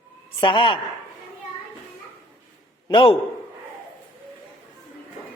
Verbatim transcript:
सहा नऊ